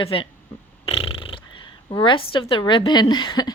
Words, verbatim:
rest of the ribbon